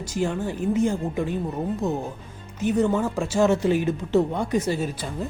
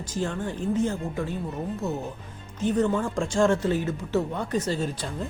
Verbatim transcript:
கட்சியான இந்தியா கூட்டணியும் ரொம்ப தீவிரமான பிரச்சாரத்தில் ஈடுபட்டு வாக்கு சேகரித்தாங்க.